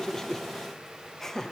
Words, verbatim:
(no speech)